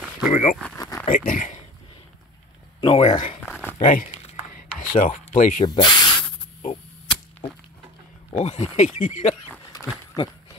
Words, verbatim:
Here we go. Right there. Nowhere. Right? So, place your bet. Oh. Oh. Oh.